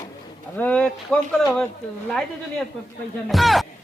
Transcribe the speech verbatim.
હવે કોમ કરો, હવે લાવી દેજો ને પૈસા નહીં.